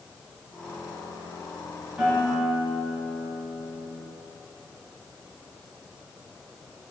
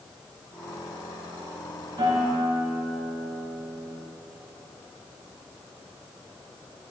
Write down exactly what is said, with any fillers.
(no speech)